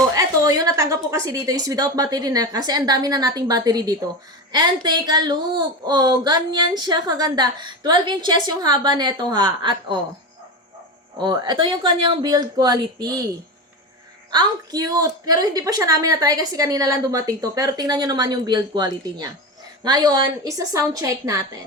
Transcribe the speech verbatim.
So, eto, yung natanggap ko kasi dito is without battery na kasi ang dami na nating battery dito. And take a look. Oh, ganyan siya kaganda. twelve inches yung haba nito ha. At oh. Oh, eto yung kanyang build quality. Ang cute. Pero hindi pa siya namin na-try kasi kanina lang dumating to. Pero tingnan nyo naman yung build quality niya. Ngayon, isa sound check natin.